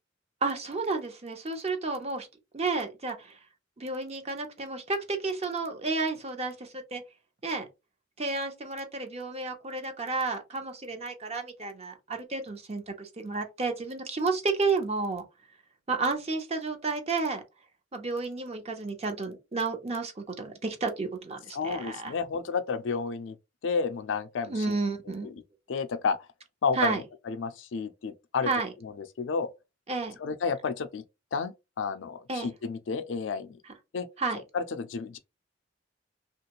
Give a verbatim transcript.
あ、そうなんですね。そうするともう、ひね、じゃあ、病院に行かなくても、比較的その エーアイ に相談して、そうやって、ね、提案してもらったり、病名はこれだからかもしれないからみたいな、ある程度の選択してもらって、自分の気持ち的にも、ま、安心した状態で、ま、病院にも行かずにちゃんとなお治すことができたということなんですそうですね。ね。ほんとだったら病院に行って、もう何回もうしんーん。行ってとか、ま、お金もはい。かかりますしってあるとはい。思うんですけど、ええ。それがやっぱりちょっと一旦、あの、聞いええ。てみて、エーアイに。はで、そっはい。からちょっとじぶじ